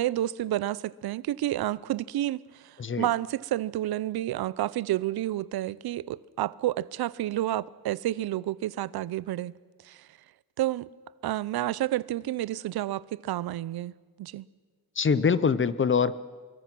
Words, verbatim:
नए दोस्त भी बना सकते हैं क्योंकि अ, खुद की जी, मानसिक संतुलन भी अ, काफ़ी ज़रूरी होता है कि उ आपको अच्छा फ़ील हो, आप ऐसे ही लोगों के साथ आगे बढ़ें। तो अ, मैं आशा करती हूँ कि मेरे सुझाव आपके काम आएँगे। जी। जी, बिल्कुल, बिल्कुल और